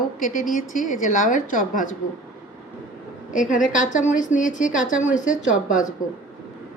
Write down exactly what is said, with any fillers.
কেটে নিয়েছি, এই যে লাউয়ের চপ ভাজবো। এখানে কাঁচামরিচ নিয়েছি, কাঁচামরিচের চপ ভাজবো।